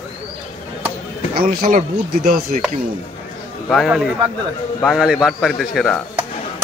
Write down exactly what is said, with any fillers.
আমাদের শালার বুদ্ধি দেওয়া আছে কি মন বাঙালি বাঙালি বাটপাড়িতে সেরা।